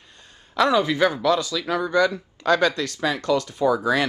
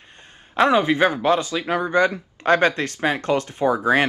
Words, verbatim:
I don't know if you've ever bought a Sleep Number bed. I bet they spent close to four grand